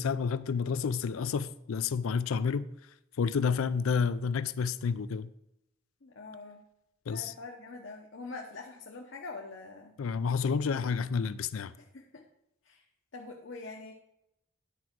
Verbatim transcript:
ساعة ما دخلت المدرسة، بس للأسف للأسف ما عرفتش أعمله. فقلت ده فاهم، ده ده next best thing وكده. اه. لا بس الحوار جامد قوي. هما في الاخر حصل لهم حاجه ولا؟ آه، ما حصلهمش أي حاجة، إحنا اللي لبسناها. طب و- ويعني